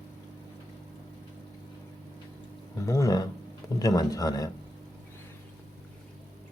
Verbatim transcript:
어머나, 혼자 만사하네.